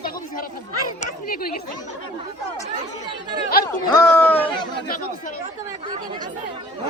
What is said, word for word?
আর তুমি